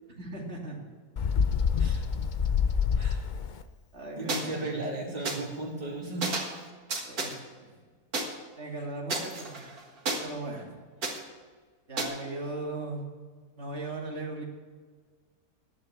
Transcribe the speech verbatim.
Ay, Tengo que arreglar eso en un punto de uso. hay que arreglar mucho. Pero bueno, ya que yo me voy a llevar a leer un libro.